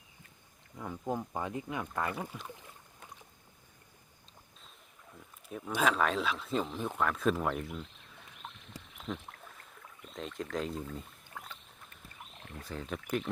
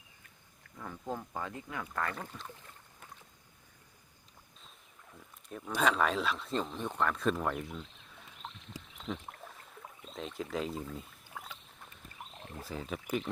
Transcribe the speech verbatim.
น้ำท่วมป่าดิกน้ำตายหมดเก็บมาหลายหลังที่ผมไม่ขวานขึ้นไหวจุดใดจุดใดอยู่นี่ใส่จะปิก